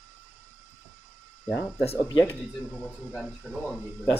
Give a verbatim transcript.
Ja, das Objekt. Ich will diese Information gar nicht verloren gehen. Das